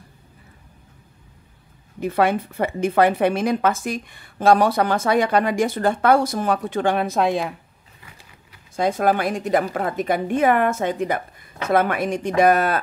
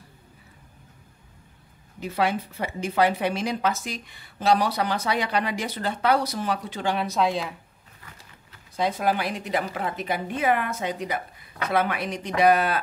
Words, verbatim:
Divine, Divine Feminine pasti nggak mau sama saya karena dia sudah tahu semua kecurangan saya. Saya selama ini tidak memperhatikan dia, saya tidak selama ini tidak